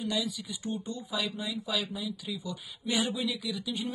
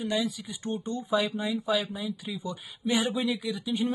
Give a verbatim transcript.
nine six to to five nine five nine three four मेहरबानी कर